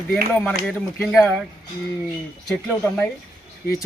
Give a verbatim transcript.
దీనిలో మనకైతే ముఖ్యంగా ఈ చెట్లు ఒకటి ఉన్నాయి.